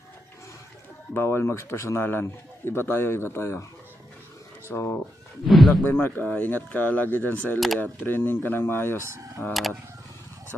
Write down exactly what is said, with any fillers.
bawal magspersonalan. Iba tayo, iba tayo. So, good luck by Mark. Uh, ingat ka lagi dyan sa L A at training ka ng maayos. At uh,